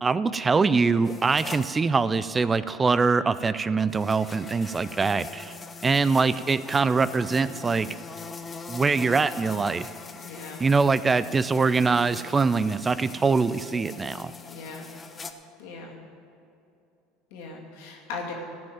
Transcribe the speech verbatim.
I will tell you, I can see how they say, like, clutter affects your mental health and things like that, and, like, it kinda represents, like, where you're at in your life. You know, like that disorganized cleanliness, I could totally see it now. Yeah. Yeah. Yeah. I d